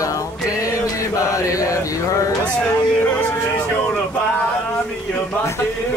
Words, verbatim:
Anybody have you heard? She's gonna buy me a bucket.